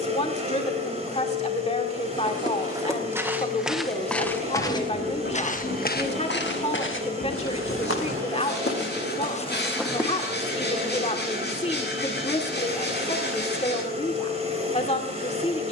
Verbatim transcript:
once driven from the crest of the barricade by balls and from the windows of the cabaret by gunshot, the attacking columns could venture into the street without being watched, perhaps even without being seen, could briskly and quickly scale the redoubt, as on the preceding